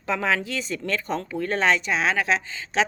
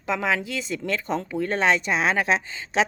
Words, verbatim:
ประมาณยี่สิบเม็ดของปุ๋ยละลายช้านะคะกระ